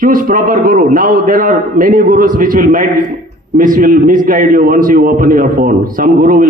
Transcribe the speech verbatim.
choose proper guru. Now there are many gurus which will might mis will misguide you once you open your phone. Some guru will